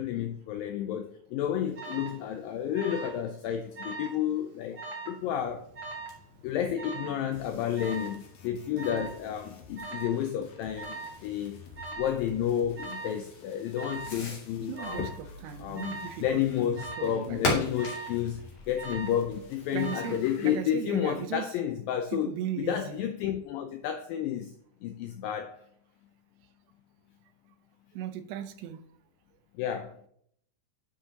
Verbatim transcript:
limit for learning. But you know, when you look at, uh, really look at our society today, people like people are, you let's say, ignorant about learning. They feel that um, it is a waste of time. They what they know is best. Uh, they don't want to go It's into not a um, waste of time. It's um, very learning difficult more to stuff, talk like that. learning more skills, getting involved in Like different I said, aspects. They, like they, I they said feel earlier, it's just multitasking is bad. people So being with that, do lazy. you think multitasking is is, is bad? Multitasking. Yeah.